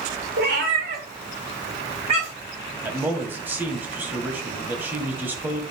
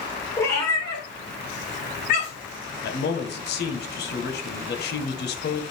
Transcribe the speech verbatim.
At moments it seems to Sir Richmond that she was disposed